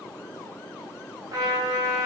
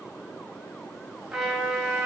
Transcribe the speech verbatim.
(no speech)